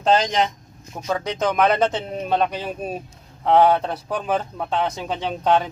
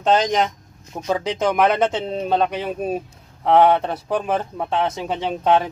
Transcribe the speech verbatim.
Tayo niya, compare dito, mala natin malaki yung uh, transformer, mataas yung kanyang current